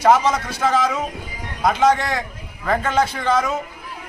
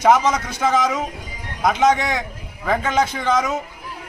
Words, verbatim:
చాపల కృష్ణ గారు, అట్లాగే వెంకటలక్ష్మి గారు,